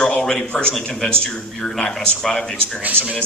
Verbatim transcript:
already personally convinced you're, you're not going to survive the experience. I mean,